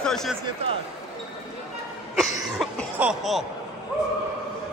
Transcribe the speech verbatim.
Coś jest nie tak.